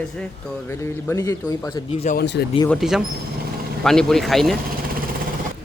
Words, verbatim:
છે તો વહેલી વહેલી બની જાય તો અહીં પાસે દીવ જવાનું છે. દીવ વટી જામ પાણીપુરી ખાઈને.